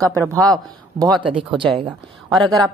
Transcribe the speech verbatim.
का प्रभाव बहुत अधिक हो जाएगा। और अगर आप